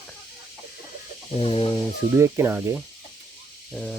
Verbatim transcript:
සුදු එක්කෙනාගේ